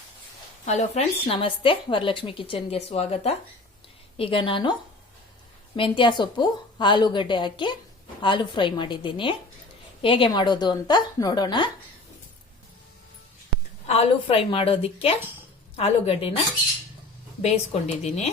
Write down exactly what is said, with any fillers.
Hello friends, ನಮಸ್ತೆ. ವರಲಕ್ಷ್ಮಿ ಕಿಚನ್ಗೆ ಸ್ವಾಗತ. ಈಗ ನಾನು ಮೆಂತ್ಯ ಸೊಪ್ಪು ಆಲೂಗಡ್ಡೆ ಹಾಕಿ ಆಲೂ ಫ್ರೈ ಮಾಡಿದ್ದೀನಿ. ಹೇಗೆ ಮಾಡೋದು ಅಂತ ನೋಡೋಣ. ಆಲೂ ಫ್ರೈ ಮಾಡೋದಕ್ಕೆ ಆಲೂಗಡ್ಡೆನ ಬೇಯಿಸ್ಕೊಂಡಿದ್ದೀನಿ.